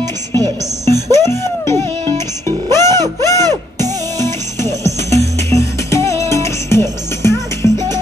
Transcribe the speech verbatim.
hips, hips, hips, hips, hips.